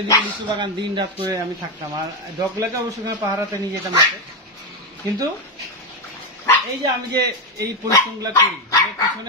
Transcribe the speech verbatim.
লিচু বাগান দিন রাত করে আমি থাকতাম, আর ডগগুলোকে অবশ্যই পাহারাতে নিয়ে যেতাম রাতে। কিন্তু এই যে আমি যে এই পরিশ্রমগুলো করি,